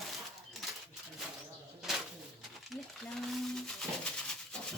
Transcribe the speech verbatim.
Wait lang.